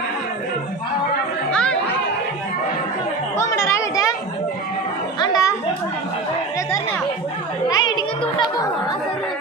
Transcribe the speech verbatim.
போங்கடா ராவிட்டு ஆண்டா தருங்க ராவிட்டு இங்கே விட்டா போங்க